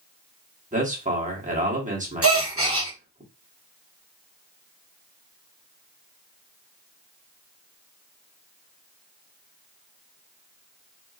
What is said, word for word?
Thus far, at all events, my